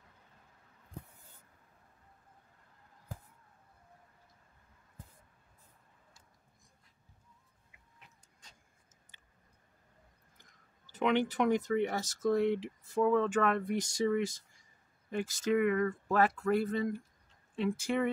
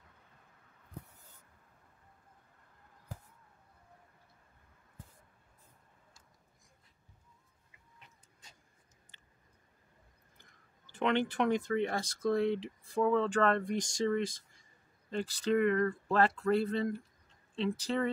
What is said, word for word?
twenty twenty-three Escalade four-wheel drive V-Series. Exterior black raven. Interior